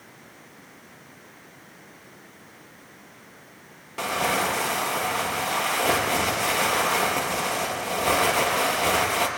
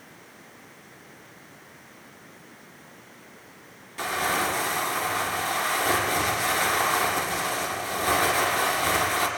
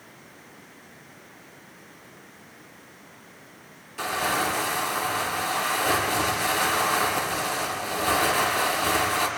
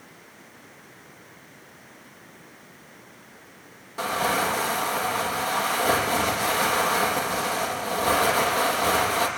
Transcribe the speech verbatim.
(no speech)